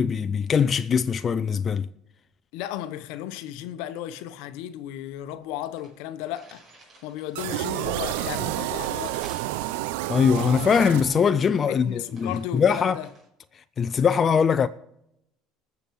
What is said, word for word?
بي- بيكلبش الجسم شويه بالنسبه لي. لا هما بيخلوهمش الجيم بقى اللي هو يشيلوا حديد ويربوا عضل والكلام ده، لا. هما بيودوهم الجيم اللي هو يعني ايوه انا فاهم، بس هو الجيم فتنس وكارديو والكلام السباحه، ده. السباحه بقى اقول لك